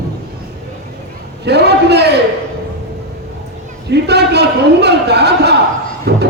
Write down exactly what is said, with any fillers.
सेवक ने सीता का सुंदर चाहा था,